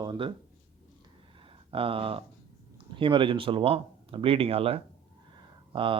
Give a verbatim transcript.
வந்து ஹீமரேஜ்னு சொல்லுவோம், ப்ளீடிங்கால்